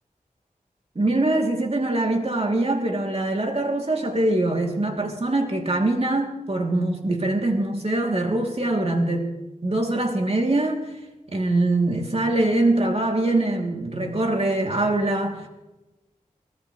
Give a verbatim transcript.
mil novecientos diecisiete no la vi todavía, pero la del Arca rusa, ya te digo, es una persona que camina por mu- diferentes museos de Rusia durante dos horas y media. En- sale, entra, va, viene, recorre, habla.